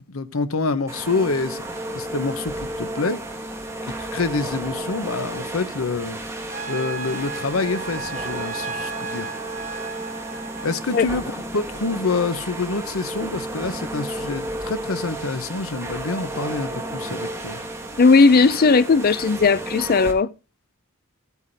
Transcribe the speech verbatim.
Donc, tu entends un morceau et c'est c'est un morceau qui te plaît, qui te crée des émotions, bah, en fait, le, le, le- le travail est fait, si je, si je puis dire. Est-ce que tu veux qu'on te retrouve euh, sur une autre session? Parce que là, c'est un sujet très très intéressant. J'aimerais bien en parler un peu plus avec toi. Oui, bien sûr. Écoute, bah, je te dis à plus alors.